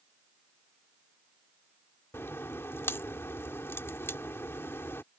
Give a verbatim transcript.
(no speech)